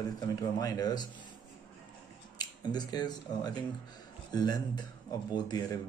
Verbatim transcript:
is coming to our mind is, in this case, uh, I think length of both the array will